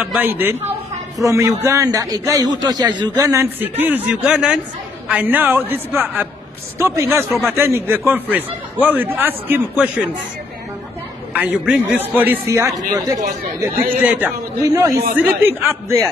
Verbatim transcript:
Biden from Uganda, a guy who tortures Ugandans, he kills Ugandans, and now these people are stopping us from attending the conference where we ask him questions. And you bring this police here to protect the dictator. We know he's sleeping up there.